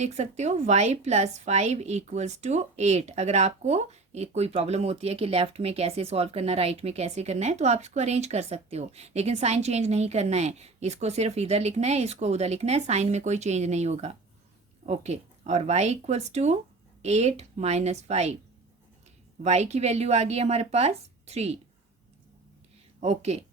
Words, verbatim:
देख सकते हो y plus five equals to eight. अगर आपको एक कोई प्रॉब्लम होती है कि लेफ्ट में कैसे सॉल्व करना, राइट में कैसे करना है, तो आप इसको अरेंज कर सकते हो, लेकिन साइन चेंज नहीं करना है। इसको सिर्फ इधर लिखना है, इसको उधर लिखना है, साइन में कोई चेंज नहीं होगा। ओके, और y equals to eight minus five, Y की वैल्यू आ गई हमारे पास थ्री। ओके,